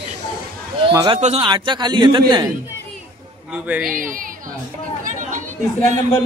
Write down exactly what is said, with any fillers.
मगाचपासून आठच्या खाली येतात नाही ब्लूबेरी. तिसऱ्या नंबर